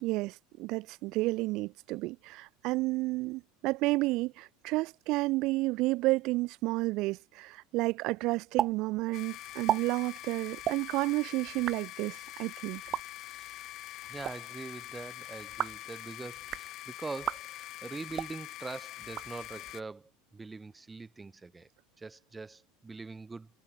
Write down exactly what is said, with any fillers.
Yes, that's really needs to be. And but maybe trust can be rebuilt in small ways, like a trusting moments and laughter and conversation like this, I think. Yeah, I agree with that. I agree with that because because rebuilding trust does not require believing silly things again. Just just believing good